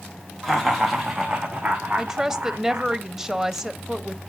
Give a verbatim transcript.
I trust that never again shall I set foot with